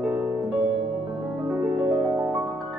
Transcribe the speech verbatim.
(no speech)